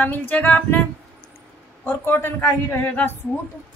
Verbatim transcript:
मिल जाएगा आपने। और कॉटन का ही रहेगा सूट।